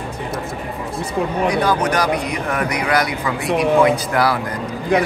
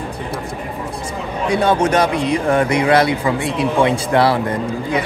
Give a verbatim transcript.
So you got some key fouls. We scored more. In Abu Dhabi, uh, they rallied from eighteen points down, and